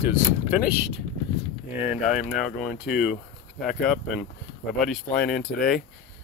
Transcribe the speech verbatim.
is finished, and I am now going to pack up, and my buddy's flying in today.